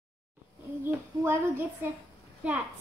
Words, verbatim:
Whoever gets that, that